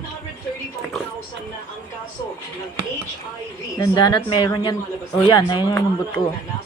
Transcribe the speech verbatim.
Dandan at meron yan. O yan, ayun yung buto.